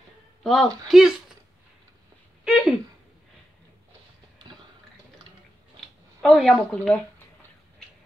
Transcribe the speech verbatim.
Wow, this. Mm. Ovo jabuku dove.